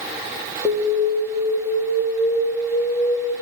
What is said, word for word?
(no speech)